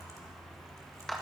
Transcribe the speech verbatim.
(no speech)